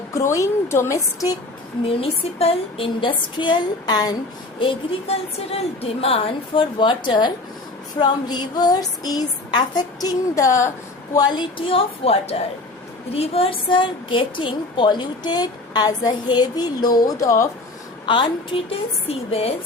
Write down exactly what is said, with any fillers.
Growing domestic, municipal, industrial and agricultural demand for water from rivers is affecting the quality of water. Rivers are getting polluted as a heavy load of untreated sewage